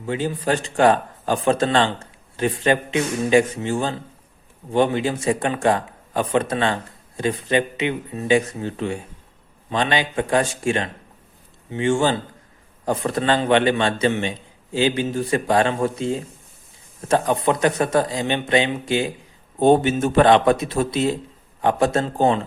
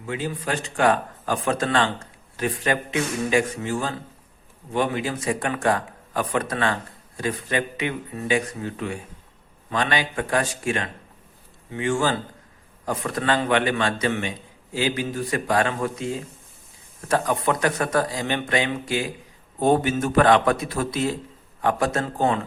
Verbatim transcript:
Medium first का अपवर्तनांक refractive index mu one व मीडियम सेकंड का अपवर्तनांक रिफ्रैक्टिव इंडेक्स म्यू टू है। माना एक प्रकाश किरण म्यू वन अपवर्तनांक वाले माध्यम में ए बिंदु से प्रारंभ होती है तथा अपवर्तक सतह एम एम प्राइम के ओ बिंदु पर आपतित होती है। आपतन कोण